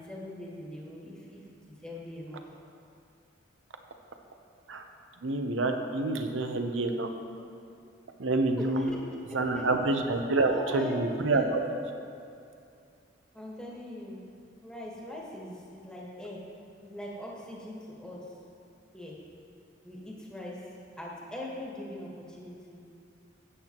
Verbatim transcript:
نساوي اليوني في تساوي نقطة ini berarti ini sudah hadiah atau let me do some average and graph tell you where about it. I'm telling you, rice, rice is, is like air, it's like oxygen to us here. We eat rice at every given opportunity.